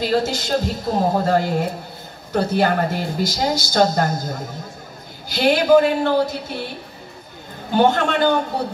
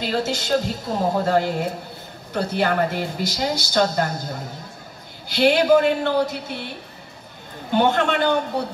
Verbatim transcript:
প্রিয়তিষ্য ভিক্ষু মহোদয়ের প্রতি আমাদের বিশেষ শ্রদ্ধাঞ্জলি। হে বরেণ্য অতিথি, মহামানব বুদ্ধ